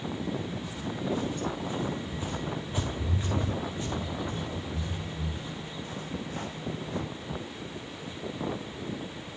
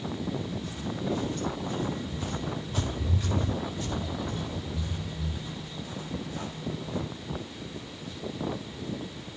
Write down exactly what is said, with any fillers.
(no speech)